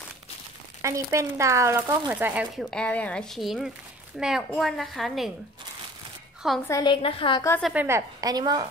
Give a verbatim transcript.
อันนี้เป็นดาวแล้วก็หัวใจ แอล คิว แอล อย่างละชิ้นแมวอ้วนนะคะหนึ่งของไซส์เล็กนะคะก็จะเป็นแบบ Animal